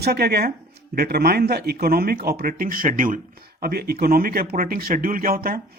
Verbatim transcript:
पूछा क्या गया है, determine the economic operating schedule. अब ये इकोनॉमिक ऑपरेटिंग शेड्यूल क्या होता है,